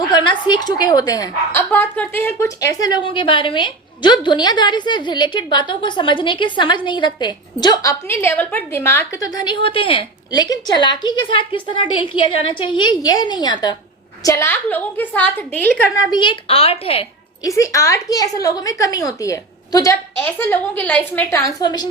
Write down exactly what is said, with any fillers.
वो करना सीख चुके होते हैं। अब बात करते हैं कुछ ऐसे लोगों के बारे में जो दुनियादारी से रिलेटेड बातों को समझने की समझ नहीं रखते, जो अपने लेवल पर दिमाग के तो धनी होते हैं लेकिन चालाकी के साथ किस तरह डील किया जाना चाहिए यह नहीं आता। चालाक लोगों के साथ डील करना भी एक आर्ट है, इसी आर्ट की ऐसे लोगों में कमी होती है। तो जब ऐसे लोगों की लाइफ में ट्रांसफॉर्मेशन